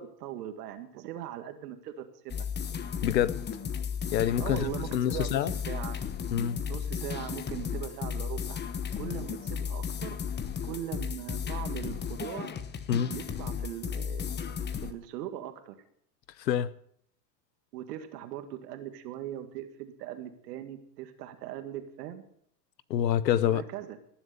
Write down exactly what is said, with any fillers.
تطول بقى، يعني انت سيبها على قد ما تقدر تسيبها. بجد يعني ممكن اه والله تسيبها مثلا ممكن نص تسيبها ساعة؟ نص ساعة، مم. نص ساعة ممكن تسيبها ساعة الا ربع. كل ما تسيبها أكتر كل ما طعم الخضار مم. يطلع في ال- في الصدوق أكتر. فاهم. وتفتح برضو تقلب شوية وتقفل تقلب تاني تفتح تقلب، فاهم؟ وهكذا بقى. وهكذا.